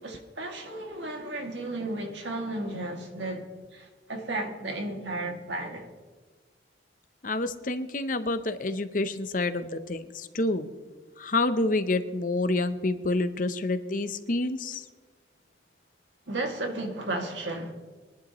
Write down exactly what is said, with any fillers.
especially when we're dealing with challenges that affect the entire planet. I was thinking about the education side of the things too. How do we get more young people interested in these fields? That's a big question.